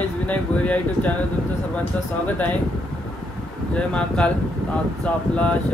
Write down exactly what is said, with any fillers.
विनायक भोयर या YouTube channel तुमचं सर्वांचं स्वागत आहे। जय महाकाल। आजचा आपला